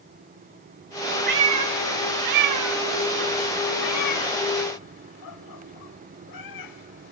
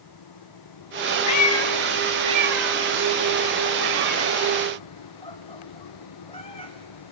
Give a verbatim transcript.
(no speech)